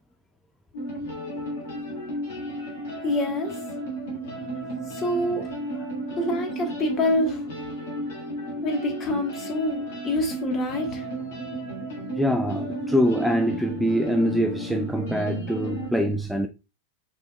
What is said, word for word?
Yes, so like a people will become so useful, right? Yeah, true, and it will be energy efficient compared to planes and